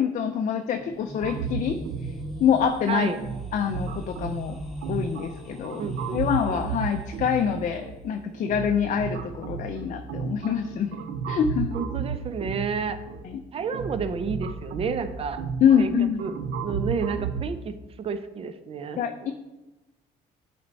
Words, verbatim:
の友達は結構それっきりもう会ってない、はい、あの子とかも多いんですけど、うん、台湾は、はい、近いのでなんか気軽に会えるところがいいなって思いますね。本当ですね。台湾もでもいいですよね。なんか生活のね、うん、なんか雰囲気すごい好きですね。いやい